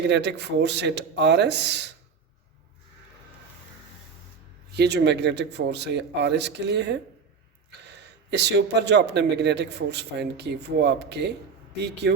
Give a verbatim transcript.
Magnetic force hit R S, ये जो magnetic force है ये आर एस के लिए है। इससे ऊपर जो आपने मैग्नेटिक फोर्स फाइंड की वो आपके पी क्यू